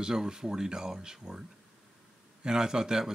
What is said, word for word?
was over forty dollars for it. And I thought that was